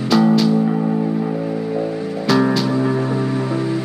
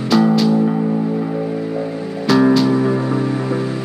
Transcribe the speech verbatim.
(no speech)